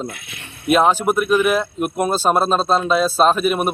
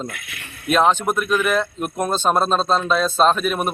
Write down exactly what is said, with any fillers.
ഈ ആശുപത്രിക്കെതിരെ യൂത്ത് കോൺഗ്രസ് സമരം നടത്താനുണ്ടായ സാഹചര്യം ഒന്ന്